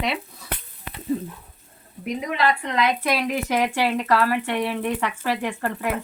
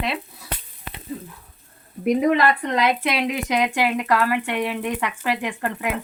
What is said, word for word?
నమస్తే. బిందు vlogs like చేయండి, share చేయండి, కామెంట్ చేయండి, సబ్స్క్రైబ్ చేసుకోండి ఫ్రెండ్స్.